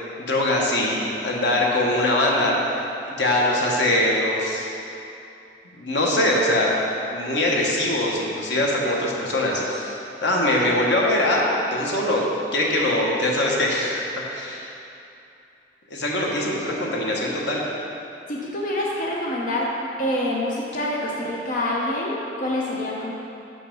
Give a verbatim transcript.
drogas y andar con una banda ya los hace los, no sé, o sea, muy agresivos, inclusive hasta con otras personas. Ah, me, me volvió a ver, ah, de un solo, quiere que lo, ya sabes que es algo lo que dice, una contaminación total. Si tú tuvieras que recomendar eh, música de Costa Rica a alguien, ¿cuáles serían como